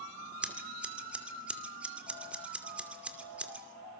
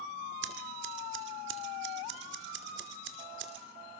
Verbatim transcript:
(no speech)